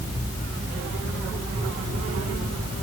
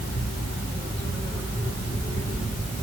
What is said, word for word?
(no speech)